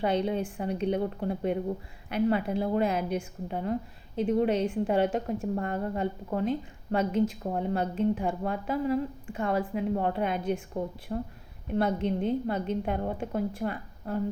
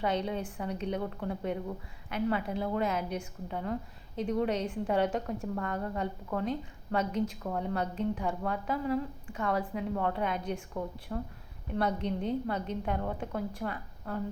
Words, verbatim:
ఫ్రైలో వేస్తాను, గిల్ల కొట్టుకున్న పెరుగు, అండ్ మటన్లో కూడా యాడ్ చేసుకుంటాను. ఇది కూడా వేసిన తర్వాత కొంచెం బాగా కలుపుకొని మగ్గించుకోవాలి. మగ్గిన తర్వాత మనం కావాల్సినన్ని వాటర్ యాడ్ చేసుకోవచ్చు. మగ్గింది మగ్గిన తర్వాత కొంచెం